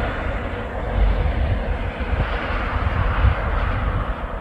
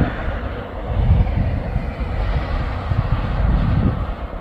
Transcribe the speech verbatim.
(no speech)